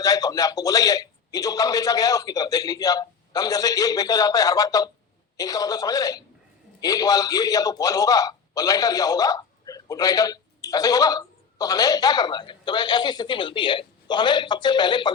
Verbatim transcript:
जाए तो हमने आपको बोला ही है कि जो कम बेचा गया है उसकी तरफ देख लीजिए आप। कम जैसे एक बेचा जाता है हर बार, कब इनका मतलब समझ रहे हैं, एक वाल एक या तो कॉल होगा कॉल राइटर या होगा पुट राइटर, ऐसे ही होगा। तो हमें क्या करना है, जब ऐसी स्थिति मिलती है तो हमें सबसे पहले